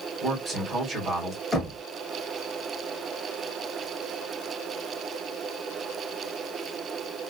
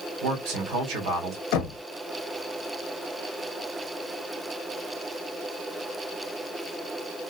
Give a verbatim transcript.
Works in culture bottles.